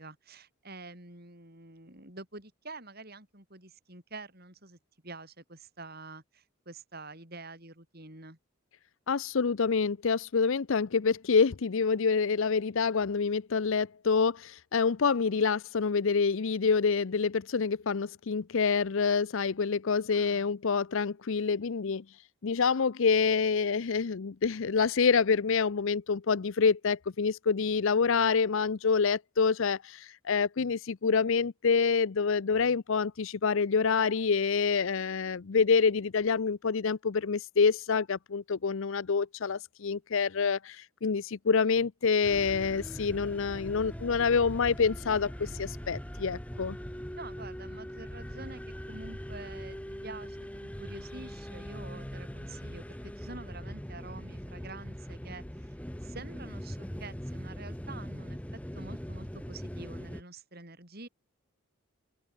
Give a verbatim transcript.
Ehm, dopodiché magari anche un po' di skincare, non so se ti piace questa questa idea di routine. Assolutamente, assolutamente, anche perché ti devo dire la verità, quando mi metto a letto, ehm, un po' mi rilassano vedere i video de delle persone che fanno skincare, sai, quelle cose Ah. un po' tranquille. Quindi diciamo che, eh, la sera per me è un momento un po' di fretta, ecco, finisco di lavorare, mangio, letto, cioè, ehm, quindi sicuramente dov dovrei un po' anticipare gli orari e, ehm, vedere di ritagliarmi un po' di tempo per me stessa, che appunto con una doccia, la skincare, quindi sicuramente sì, non non non avevo mai pensato a questi aspetti, ecco. No, guarda, a maggior ragione che comunque ti piace, ti incuriosisce, io te la consiglio perché ci sono veramente aromi, fragranze che sembrano sciocchezze, ma in realtà hanno un effetto molto molto positivo nelle nostre energie.